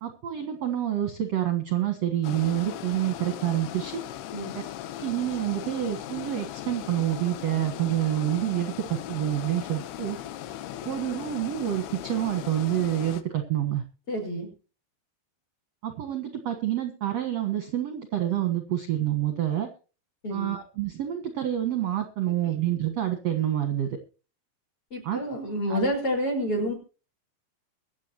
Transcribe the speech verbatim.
அப்போ என்ன பண்ணோம் யோசிக்க ஆரம்பிச்சோம்னா, சரி இனிமே வந்து குழந்தை பிறக்க ஆரம்பிச்சுருச்சு. இனிமே வந்துட்டு கொஞ்சம் எக்ஸ்டெண்ட் பண்ணுவோம் வீட்ட. கொஞ்சம் வந்து எடுத்து கட்டுவோம் அப்படின்னு சொல்லிட்டு, ஒரு ரூமும், ஒரு கிச்சனும் அதுக்கு வந்து எடுத்து கட்டுனோங்க. சரி. அப்போ வந்துட்டு பார்த்தீங்கன்னா, தரையெல்லாம் வந்து சிமெண்ட் தரை தான் வந்து பூசியிருந்தோம் மொத. ஆ சரி. அந்த சிமெண்ட் தரைய வந்து மாத்தணும் அப்படின்றது அடுத்த எண்ணமா இருந்தது. இப்போ அது அது முதல் தடவையா நீங்க ரூம்